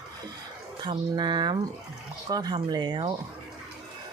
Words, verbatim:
ทำน้ำก็ทำแล้ว